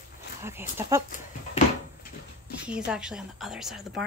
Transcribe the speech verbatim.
Okay, step up. He's actually on the other side of the barn.